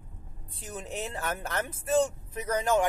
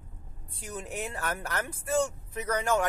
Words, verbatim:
tune in. I'm I'm still figuring out.